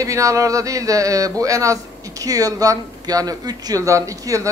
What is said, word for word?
Binalarda değil de bu en az iki yıldan yani üç yıldan iki yıldan